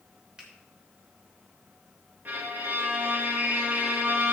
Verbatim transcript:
(no speech)